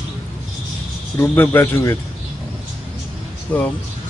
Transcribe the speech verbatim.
Room में बैठे हुए थे। तो